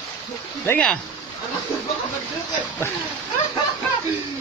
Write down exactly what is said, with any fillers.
Lấy nha.